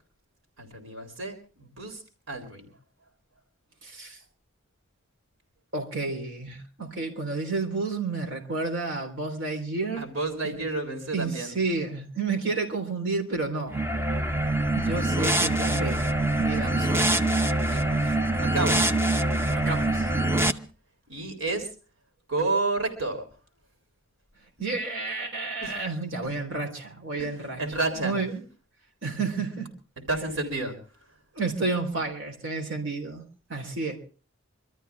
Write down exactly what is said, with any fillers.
Alternativa C, Buzz Aldrin. Ok, ok, cuando dices Buzz me recuerda a Buzz A Lightyear Buzz Lightyear lo pensé y también. sí, me quiere confundir, pero no, yo sé que es la C, Neil Armstrong. Marcamos. Marcamos. Y es correcto. Yeah, ya voy en racha, voy en En racha. racha. Muy... Estás encendido. Estoy on fire, estoy encendido. Así es.